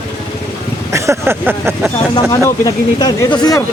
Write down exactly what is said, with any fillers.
Sana lang ano, pinaginitan. Ito sir.